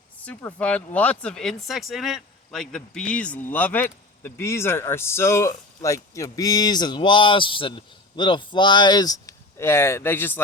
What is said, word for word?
Super fun. Lots of insects in it. Like the bees love it. The bees are, are so like, you know, bees and wasps and little flies. Uh, they just like